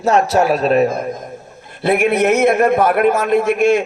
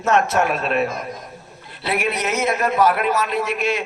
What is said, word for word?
कितना अच्छा लग रहा है। लेकिन यही अगर पागड़ी मान लीजिए कि